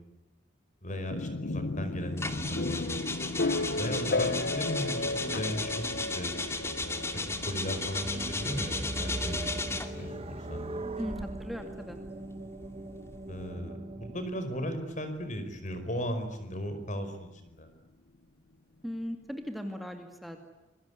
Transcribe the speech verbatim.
veya işte uzaktan gelen veya uzaktan gelen koliler falan hmm, hatırlıyorum tabii. Ee, burada biraz moral yükseltiyor diye düşünüyorum. O an içinde, o kaosun içinde. Hmm, tabii ki de moral yükseltti.